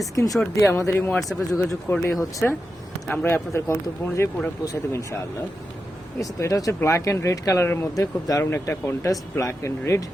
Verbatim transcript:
Screenshot দিয়ে আমাদের এই হোয়াটসঅ্যাপে যোগাযোগ করলেই হচ্ছে আমরা আপনাদের গন্তব্য অনুযায়ী প্রোডাক্ট পৌঁছে দেবো ইনশাআল্লাহ। ঠিক আছে, তো এটা হচ্ছে ব্ল্যাক অ্যান্ড রেড কালারের মধ্যে খুব দারুণ একটা কন্ট্রাস্ট, ব্ল্যাক অ্যান্ড রেড।